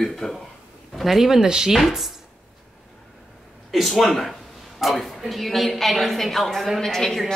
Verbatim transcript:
The pillow. Not even the sheets? It's one night. I'll be fine. Do you need anything else? I'm gonna take your